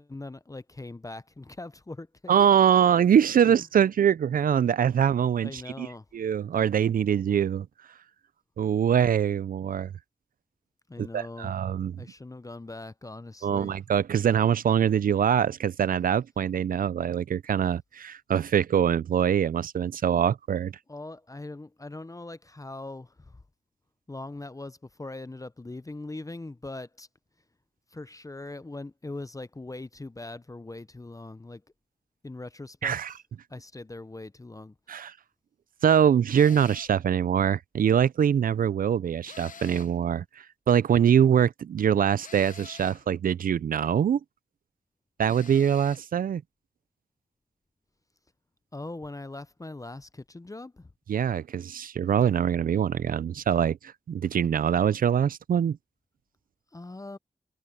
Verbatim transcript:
and then it like came back and kept working. Oh, you should have stood your ground at that moment. She needed you, or they needed you way more. I know. Then, um, I shouldn't have gone back, honestly. Oh my god! Because then, how much longer did you last? Because then, at that point, they know like like you're kind of a fickle employee. It must have been so awkward. Well, I don't, I don't know like how long that was before I ended up leaving, leaving, but for sure it went. It was like way too bad for way too long. Like in retrospect, I stayed there way too long. So you're not a chef anymore. You likely never will be a chef anymore. But like when you worked your last day as a chef, like did you know that would be your last day? Oh, when I left my last kitchen job? Yeah, because you're probably never going to be one again. So like, did you know that was your last one? Um,